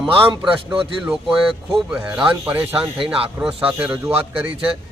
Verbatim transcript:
તમામ પ્રશ્નોથી લોકોએ ખૂબ હેરાન પરેશાન થઈને આક્રોશ સાથે રજૂઆત કરી છે।